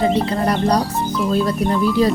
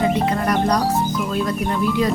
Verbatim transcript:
Reddy Kannada blogs. So ಇವತ್ತಿನ video